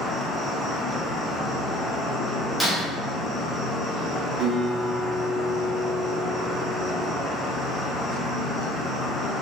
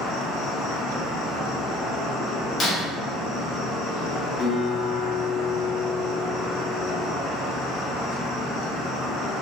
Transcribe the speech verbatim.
(no speech)